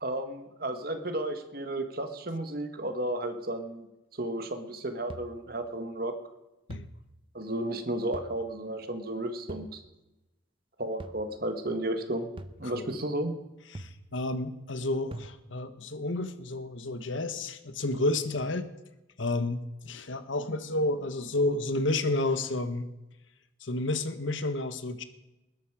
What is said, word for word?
Ähm, also entweder ich spiele klassische Musik oder halt dann so schon ein bisschen härteren, härteren Rock. Also nicht nur so Akkorde, sondern schon so Riffs und Power Chords halt so in die Richtung. Und was spielst du so? Ähm, also äh, so ungefähr so, so Jazz zum größten Teil. Ähm, ja, auch mit so, also so, so eine Mischung aus, ähm, so eine Mischung aus so